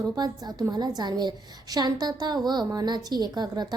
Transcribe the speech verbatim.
स्वरूपात तुम्हाला जाणवेल. शांतता व मनाची एकाग्रता